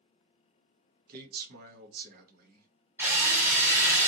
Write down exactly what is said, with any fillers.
Kate smiled sadly.